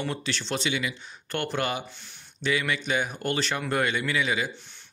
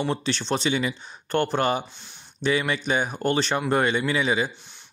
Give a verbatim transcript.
pamuk dişi fosilinin toprağa değmekle oluşan böyle mineleri